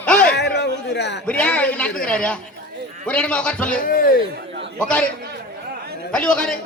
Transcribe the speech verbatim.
ஆயிரம் ரூபாய் கொடுக்குறா பிரியாணி நடத்துக்கிறாரு ஒரு இடமா உட்கார சொல்லு உட்காரு தள்ளி உட்காரு